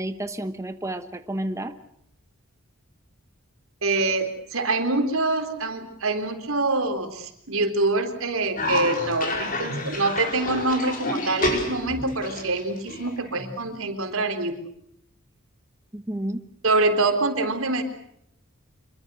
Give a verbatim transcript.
meditación que me puedas recomendar? Eh, o sea, hay muchos, hay muchos youtubers eh, que trabajan, no te tengo el nombre como tal en este momento, pero sí hay muchísimos que puedes encontrar en YouTube, uh-huh. sobre todo con temas de meditación.